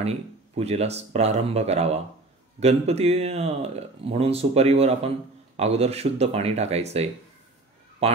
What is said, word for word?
आणि पूजेला प्रारंभ करावा। गणपती म्हणून सुपारीवर आपण अगोदर शुद्ध पाणी टाकायचं आहे।